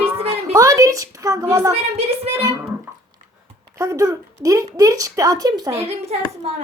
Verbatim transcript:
Birisi verin. Birisi Aa deri çıktı kanka valla. Birisi verin birisi verin. Kanka dur deri, deri çıktı atayım mı sana? Derinin bir tanesini bana ver.